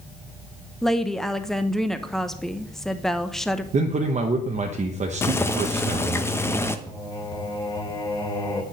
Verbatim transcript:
Lady Alexandrina Crosby, said Belle, shuddering. Then putting my whip in my teeth, I stooped.